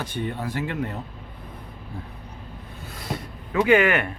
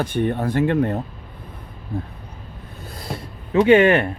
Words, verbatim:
같이 안 생겼네요. 요게